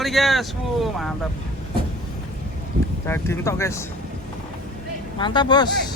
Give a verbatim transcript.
Ini guys, wuh, mantap. Daging tok guys. Mantap bos.